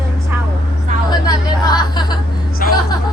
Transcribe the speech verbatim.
เศร้าเศร้าเพื่อนแบบเป็นว่าเศร้า